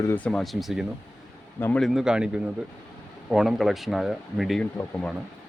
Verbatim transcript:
ഒരു ദിവസം ആശംസിക്കുന്നു. നമ്മൾ ഇന്ന് കാണിക്കുന്നത് ഓണം കളക്ഷനായ മിഡിയും ടോപ്പുമാണ്.